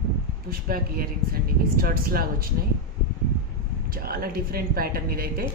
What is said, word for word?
Push back ear rings అండి, ఇవి studs లాగా వచ్చినాయి. చాలా డిఫరెంట్ ప్యాటర్న్ ఇదైతే.